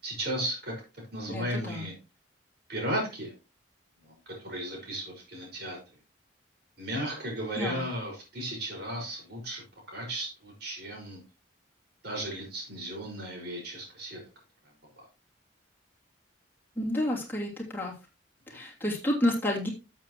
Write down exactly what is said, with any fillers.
Сейчас как так Это да. называемые пиратки, вот, которые записывают в кинотеатре, мягко Да. говоря, в тысячи раз лучше по качеству, чем даже лицензионная V H S-кассета, которая была. Да, скорее ты прав. То есть тут ностальги